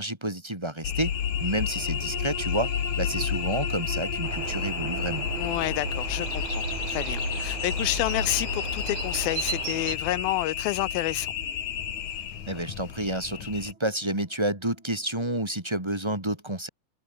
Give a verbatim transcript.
l'énergie positive va rester, même si c'est discret, tu vois, bah, c'est souvent comme ça qu'une culture évolue vraiment. Ouais, d'accord, je comprends. Très bien. Bah, écoute, je te remercie pour tous tes conseils. C'était vraiment euh, très intéressant. Eh ben, je t'en prie, hein, surtout n'hésite pas si jamais tu as d'autres questions ou si tu as besoin d'autres conseils.